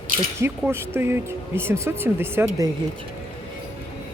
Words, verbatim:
Такі коштують вісімсот сімдесят дев'ять.